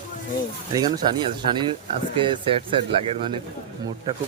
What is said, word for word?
এখানে শানি আছে, শানির আজকে স্যাড স্যাড লাগে, মানে মুডটা খুব